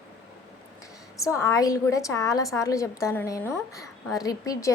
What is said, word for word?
so oil కూడా చాలాసార్లు చెప్తాను నేను, రిపీట్